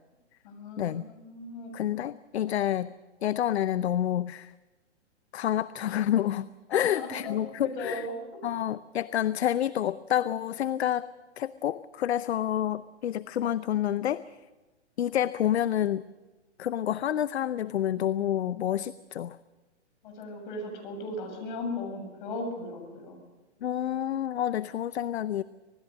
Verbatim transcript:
네. 아. 근데 이제 예전에는 너무 강압적으로 배우고 그죠. 어 약간 재미도 없다고 생각했고 그래서 이제 그만뒀는데 이제 보면은 그런 거 하는 사람들 보면 너무 멋있죠. 맞아요. 그래서 저도 나중에 한번 배워보려고요. 음. 어 네 좋은 생각이에요.